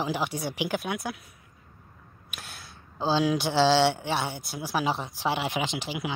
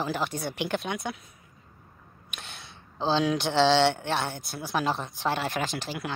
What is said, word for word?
Und auch diese pinke Pflanze. Und äh, ja, jetzt muss man noch zwei, drei Flaschen trinken.